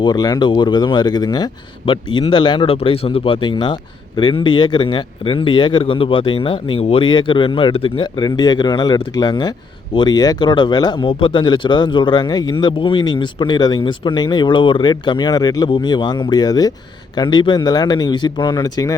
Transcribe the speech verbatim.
ஒவ்வொரு லேண்டு ஒவ்வொரு விதமாக இருக்குதுங்க. பட் இந்த லேண்டோட ப்ரைஸ் வந்து பார்த்திங்கன்னா ரெண்டு ஏக்கருங்க. ரெண்டு ஏக்கருக்கு வந்து பார்த்திங்கன்னா நீங்கள் ஒரு ஏக்கர் வேணுமா எடுத்துக்கங்க, ரெண்டு ஏக்கர் வேணாலும் எடுத்துக்கலாங்க. ஒரு ஏக்கரோட விலை முப்பத்தஞ்சு லட்ச ரூபா தான் சொல்கிறாங்க. இந்த பூமியை நீங்கள் மிஸ் பண்ணிடாதீங்க. மிஸ் பண்ணிங்கன்னா இவ்வளோ ஒரு ரேட் கம்மியான ரேட்டில் பூமியை வாங்க முடியாது. கண்டிப்பாக இந்த லேண்டை நீங்கள் விசிட் பண்ணணும்னு நினச்சிங்கன்னா